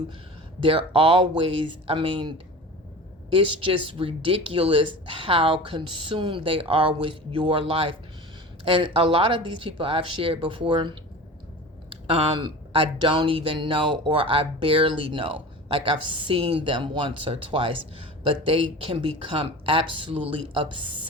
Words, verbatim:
They're always, I mean, it's just ridiculous how consumed they are with your life. And a lot of these people I've shared before, um, I don't even know, or I barely know. Like, I've seen them once or twice, but they can become absolutely obsessed